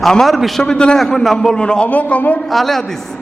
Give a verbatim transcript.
আমার বিশ্ববিদ্যালয়ে এখন নাম বলবো না, অমক অমক আলে হাদিস।